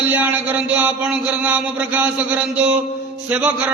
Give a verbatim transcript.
कल्याण करंतु आपण कर नाम प्रकाश करंतु सेवा कर